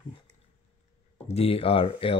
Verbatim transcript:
D R L